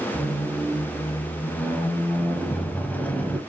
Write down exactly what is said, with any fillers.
(no speech)